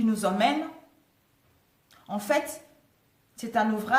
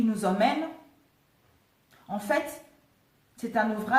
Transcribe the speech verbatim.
nous emmène. En fait, c'est un ouvrage